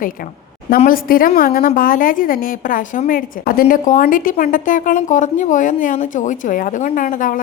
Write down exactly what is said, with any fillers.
കഴിക്കണം. നമ്മൾ സ്ഥിരം വാങ്ങുന്ന ബാലാജി തന്നെ ഇപ്രാവശ്യം മേടിച്ചത്. അതിന്റെ ക്വാണ്ടിറ്റി പണ്ടത്തേക്കാളും കുറഞ്ഞു പോയെന്ന് ഞാൻ ഒന്ന് ചോദിച്ചു പോയി. അതുകൊണ്ടാണ് ഇത് അവളെ